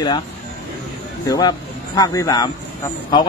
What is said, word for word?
แล้วถือว่าภาคที่สามครับเขา